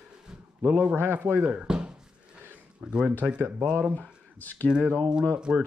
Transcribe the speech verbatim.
A little over halfway there. I'll go ahead and take that bottom and skin it on up where